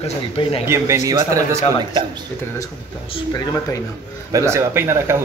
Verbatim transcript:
Salir peinado. Bienvenido a Tres Desconectados. De Tres Desconectados. Pero yo me peino. Pero se va a peinar acá.